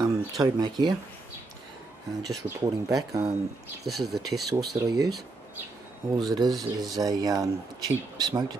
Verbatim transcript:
Um, Toad Mac here, uh, just reporting back. Um, this is the test source that I use. All it is is a um, cheap smoke detector.